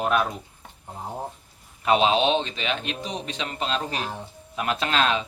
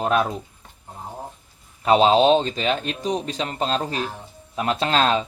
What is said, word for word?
raru. Kawao. Kawao gitu ya. Hmm. Itu bisa mempengaruhi sama cengal.